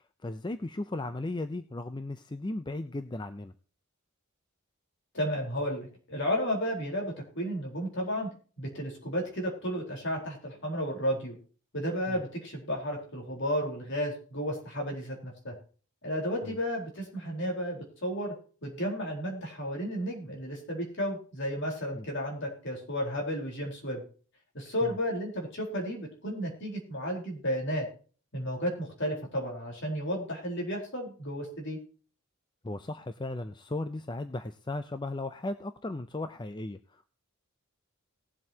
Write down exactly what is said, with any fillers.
فإزاي بيشوفوا العملية دي رغم إن السديم بعيد جدًا عننا؟ تمام هاقول لك، العُلَما بقى بيراقبوا تكوين النجوم طبعًا بتلسكوبات كده بتلقط أشعة تحت الحمرا والراديو، وده بقى إمم. بتكشف بقى حركة الغبار والغاز جوّه السحابة دي ذات نفسها. الأدوات دي أيوه. بقى بتسمح إن هي بقى بتصوّر وتجمّع المادة حوالين النجم اللي لسه بيتكوّن، زي مثلًا إمم. كده عندك صور هابل وجيمس ويب. الصور إمم. بقى اللي أنت بتشوفها دي بتكون نتيجة معالجة بيانات من موجات مختلفة طبعًا علشان يوضّح اللي بيحصل جوّه السديم. هو صح فعلًا الصور دي ساعات باحسها شبه لوحات أكتر من صور حقيقية.